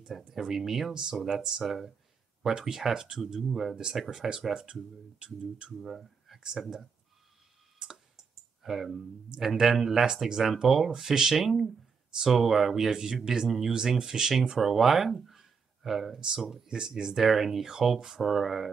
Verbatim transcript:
at every meal. So that's uh, what we have to do, uh, the sacrifice we have to, to do to uh, accept that. Um, and then last example, fishing. So uh, we have been using fishing for a while. Uh, so is, is there any hope for uh,